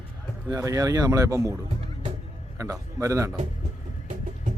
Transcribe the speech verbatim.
ഇറങ്ങി ഇറങ്ങി നമ്മളെ ഇപ്പം മൂടും. കണ്ടോ വരുന്നുണ്ടോ?